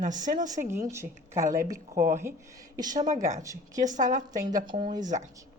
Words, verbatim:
Na cena seguinte, Caleb corre e chama Gade, que está na tenda com Isaac.